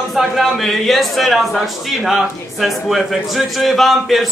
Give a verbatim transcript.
Zagramy jeszcze raz na chrzcinach. Zespół Efekt życzy wam pierwszy.